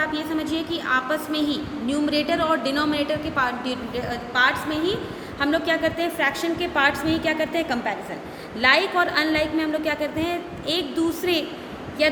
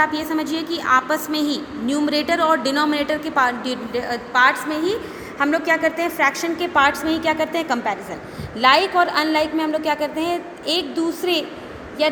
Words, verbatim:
आप ये समझिए कि आपस में ही न्यूमरेटर और डिनोमिनेटर के पार्ट्स में ही हम लोग क्या करते हैं, फ्रैक्शन के पार्ट्स में ही क्या करते हैं, कंपैरिजन। लाइक और अनलाइक में हम लोग क्या करते हैं, एक दूसरे या